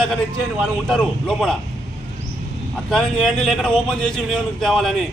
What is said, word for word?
ఇచ్చి వాళ్ళు ఉంటారు లోపల అట్లా చేయండి, లేకపోతే ఓపెన్ చేసి వినియోగం తేవాలని.